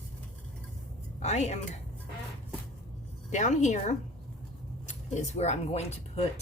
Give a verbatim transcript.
I am, down here is where I'm going to put